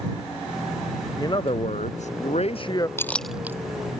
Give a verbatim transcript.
In other words, the ratio